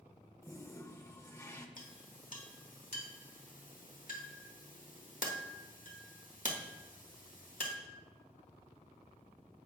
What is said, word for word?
(no speech)